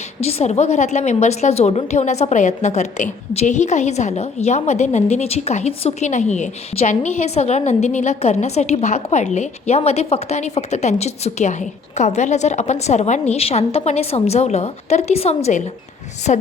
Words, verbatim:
जी सर्व घरातल्या मेंबर्सला जोडून ठेवण्याचा प्रयत्न करते. जेही काही झालं यामध्ये नंदिनीची काहीच चुकी नाहीये. ज्यांनी हे सगळं नंदिनीला करण्यासाठी भाग पाडले यामध्ये फक्त आणि फक्त त्यांचीच चुकी आहे. काव्याला जर आपण सर्वांनी शांतपणे समजवलं तर ती समजेल.